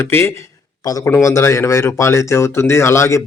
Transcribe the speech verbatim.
పదకొండు వందల ఎనభై రూపాయలు అయితే అవుతుంది. అలాగే